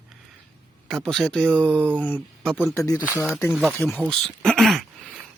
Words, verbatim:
Tapos ito yung papunta dito sa ating vacuum hose.